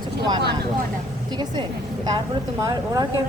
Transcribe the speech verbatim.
ঠিক আছে, তারপরে তোমার ওরা